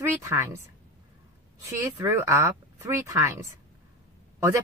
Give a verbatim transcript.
three times. She threw up three times. 어제